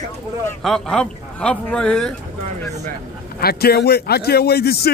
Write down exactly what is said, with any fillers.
Hop, hop, hop right here. I can't wait. I can't wait to see.